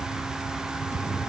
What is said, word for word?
(no speech)